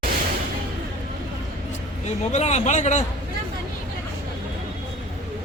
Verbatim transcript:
mobile ಅಣ್ಣ ಬಾಳೆ ಕಡೆ